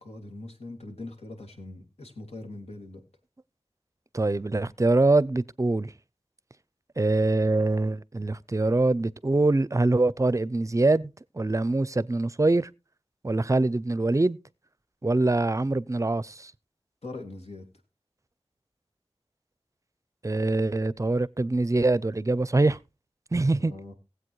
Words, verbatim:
قائد المسلم، انت بتديني اختيارات عشان اسمه طاير من بالي دلوقتي. طيب الاختيارات بتقول آه الاختيارات بتقول هل هو طارق بن زياد ولا موسى بن نصير ولا خالد بن الوليد ولا عمرو بن العاص؟ طارق بن زياد. آه طارق بن زياد، والإجابة صحيحة. اه.